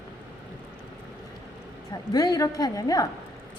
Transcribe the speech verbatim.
자, 왜 이렇게 하냐면